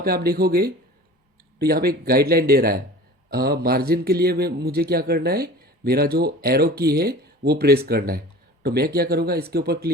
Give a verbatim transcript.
पे आप देखोगे तो यहाँ पे एक गाइडलाइन दे रहा है, मार्जिन के लिए मैं मुझे क्या करना है, मेरा जो एरो की है वो प्रेस करना है। तो मैं क्या करूँगा, इसके ऊपर क्लिक